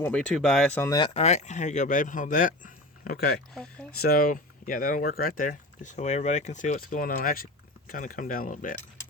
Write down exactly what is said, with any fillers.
won't be too biased on that. All right, here you go, babe. Hold that. Okay. Okay. So, yeah, that'll work right there. Just so everybody can see what's going on. Actually, kind of come down a little bit.